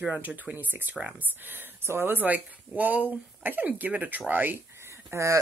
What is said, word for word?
three hundred twenty-six grams. So I was like, well, I can give it a try. Uh,